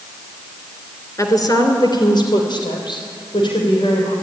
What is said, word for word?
At the sound of the king's footsteps, which could be heard